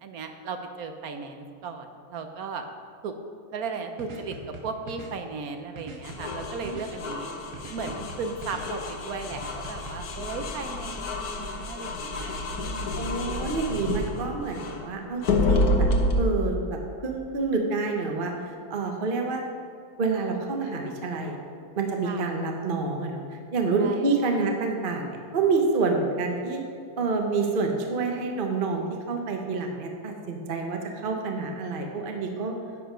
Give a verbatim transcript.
อันเนี้ยเราไปเจอไฟแนนซ์ก่อน เราก็ถูก เขาเรียกอะไรนะ ถูกจริตกับพวกพี่ไฟแนนซ์ อะไรอย่างเงี้ยค่ะ เราก็เลยเลือกอันนี้ เหมือนซึมซับเราไปด้วยแหละว่าแบบว่า เฮ้ย ไฟแนนซ์ อะไรอย่างเงี้ย อ๋อ อย่างงี้มันก็เหมือนแบบว่า เอาจริงๆแบบ เออ แบบเพิ่ง เพิ่งนึกได้เนาะว่า เอ่อ เขาเรียกว่า เวลาเราเข้ามหาวิทยาลัยอะมันจะมีค่กาะ รรับน้องอะเนาะ อย่างรุ่ใชนพี่่ คณะต่าง ๆ เนี่ยก็มีส่วนเหมือนกันที่ เอ่อ มีส่วนช่วยให้น้อง ๆ ที่เข้าไปทีหลังเนี่ยตัดสินใจว่าจะเข้าคณะอะไร พวกอันนี้ก็